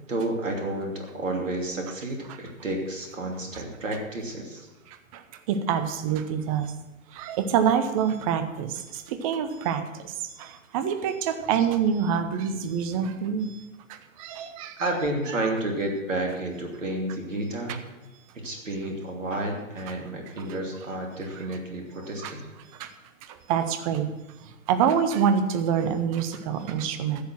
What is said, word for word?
Though I don't always succeed, it takes constant practices. It absolutely does. It's a lifelong practice. Speaking of practice, have you picked up any new hobbies recently? I've been trying to get back into playing the guitar. It's been a while and my fingers are definitely protesting. That's great. I've always wanted to learn a musical instrument.